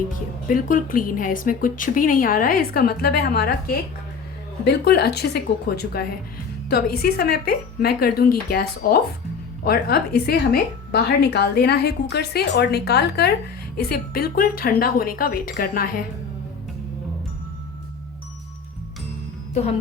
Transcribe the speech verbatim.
देखिए बिल्कुल क्लीन है, इसमें कुछ भी नहीं आ रहा है। इसका मतलब है हमारा केक बिल्कुल अच्छे से कुक हो चुका है। तो अब इसी समय पे मैं कर दूंगी गैस ऑफ और अब इसे हमें बाहर निकाल देना है कुकर से और निकाल कर इसे बिल्कुल ठंडा होने का वेट करना है। तो हम